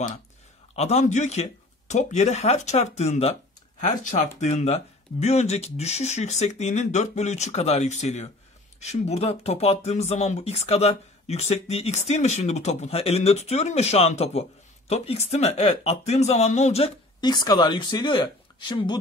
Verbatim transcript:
bana. Adam diyor ki top yere her çarptığında her çarptığında bir önceki düşüş yüksekliğinin dört bölü üçü kadar yükseliyor. Şimdi burada topu attığımız zaman bu x kadar yüksekliği x değil mi şimdi bu topun? Ha, elinde tutuyorum ya şu an topu. Top x değil mi? Evet, attığım zaman ne olacak? X kadar yükseliyor ya. Şimdi bu